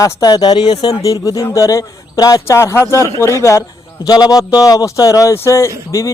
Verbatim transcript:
রাস্তায় দাঁড়িয়েছেন দীর্ঘদিন ধরে প্রায় চার হাজার পরিবার জলাবদ্ধ অবস্থায় রয়েছে। বিভিন্ন